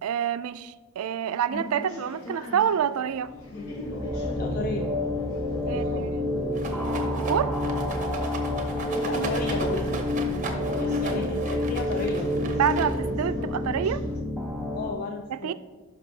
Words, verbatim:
آه ماشي. آه العجينة بتاعتها بتبقى ماسكة نفسها ولا طرية؟ لا طرية. آه فول؟ لا طرية بس يعني هي طرية. بعد ما بتستوي بتبقى طرية؟ اه بعد ما تستوي.